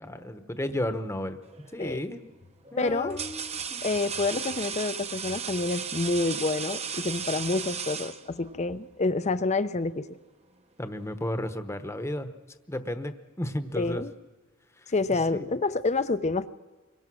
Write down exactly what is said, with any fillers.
Ah, podría llevar un Nobel. Sí. Pero eh, poder los pensamientos de otras personas también es muy bueno y sirve para muchas cosas. Así que es, o sea, es una decisión difícil. También me puedo resolver la vida. Depende. Entonces, Sí, sí, o sea, sí. es más, es más útil, más